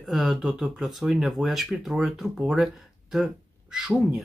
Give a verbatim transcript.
do të plotësojnë nevoja shpirtërore, trupore të shumë njerëzve.